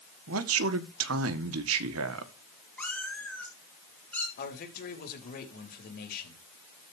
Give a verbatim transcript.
What sort of time did she have? Our victory was a great one for the nation.